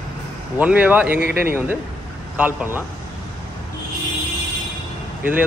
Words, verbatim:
One வேவாக எங்ககிட்டே நீங்கள் வந்து கால் பண்ணலாம். இதில்